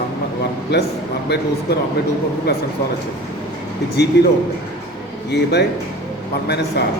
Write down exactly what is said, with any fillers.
One plus one by two square one by two plus and so అని వచ్చింది. జీపీలో ఏ by one minus are